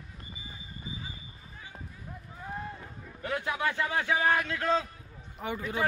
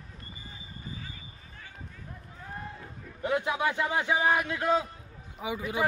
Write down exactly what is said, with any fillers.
चलो शाबाश शाबाश शाबाश निकलो आउट करो।